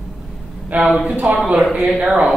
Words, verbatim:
Now we could talk about an arrow.